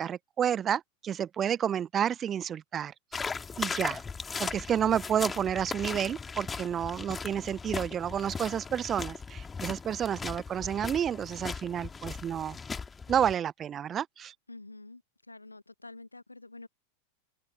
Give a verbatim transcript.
boca. Recuerda que se puede comentar sin insultar y ya, porque es que no me puedo poner a su nivel, porque no no tiene sentido. Yo no conozco a esas personas, esas personas no me conocen a mí, entonces al final, pues no no vale la pena, ¿verdad? Ujú, claro, no, totalmente de acuerdo. Bueno,